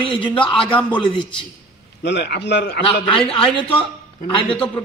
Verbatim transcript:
এই জন্য আগাম বলে দিচ্ছি। না না আপনার আইনে তো আইনে তো